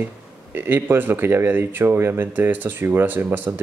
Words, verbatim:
Y pues lo que ya había dicho, obviamente estas figuras se ven bastante